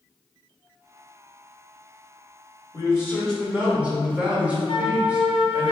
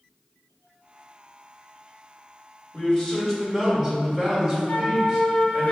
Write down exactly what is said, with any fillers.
We have searched the mountains and the valleys for thieves,